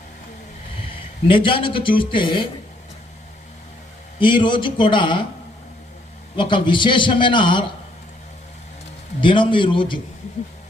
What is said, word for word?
నిజానికి చూస్తే ఈరోజు కూడా ఒక విశేషమైన దినం ఈరోజు.